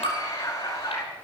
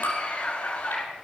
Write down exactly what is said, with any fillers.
(no speech)